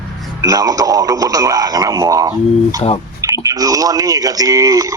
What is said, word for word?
นะมันก็ออกทั้งบนทั้งล่างนะหมออืมครับงวดนี้ก็ที